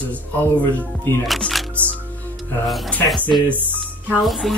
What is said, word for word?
all over the United States. Uh, Texas, California.